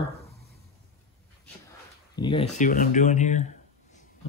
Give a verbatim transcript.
You guys see what I'm doing here?